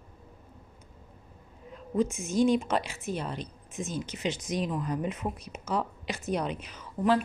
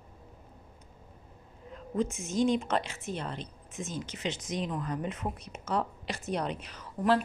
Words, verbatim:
والتزيين يبقى اختياري. التزيين كيفاش تزينوها من الفوق يبقى اختياري. وما